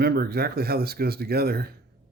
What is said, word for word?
remember exactly how this goes together.